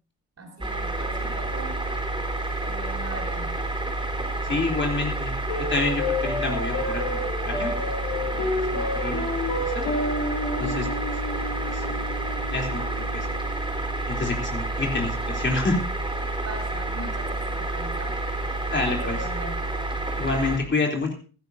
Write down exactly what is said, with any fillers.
Sí, igualmente. Yo también yo creo que ahorita me voy a poner un baño. Entonces, pues, ya se me ocurrió esto. Antes de que se me quite la inspiración. Dale, pues. Igualmente, cuídate mucho.